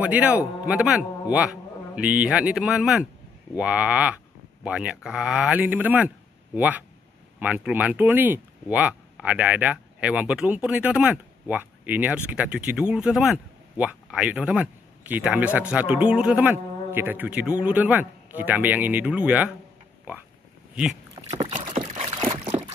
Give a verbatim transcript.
Wadidaw, teman-teman. Wah, lihat nih teman-teman. Wah, banyak kali nih teman-teman. Wah, mantul-mantul nih. Wah, ada-ada hewan berlumpur nih teman-teman. Wah, ini harus kita cuci dulu teman-teman. Wah, ayo teman-teman. Kita ambil satu-satu dulu teman-teman. Kita cuci dulu teman-teman. Kita ambil yang ini dulu ya. Wah, ih.